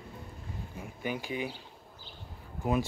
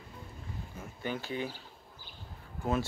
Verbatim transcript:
I think he going